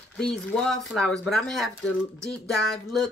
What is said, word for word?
these wallflowers, but I'm going to have to deep dive look